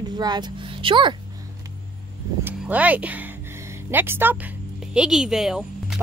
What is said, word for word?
Drive. Sure. All right. Next stop, Piggyvale.